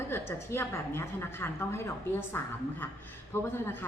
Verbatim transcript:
ถ้าเกิดจะเทียบแบบนี้ธนาคารต้องให้ดอกเบี้ยสามค่ะเพราะว่าธนาคาร